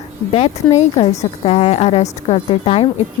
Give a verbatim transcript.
Death नहीं कर सकता है अरेस्ट करते टाइम। इतना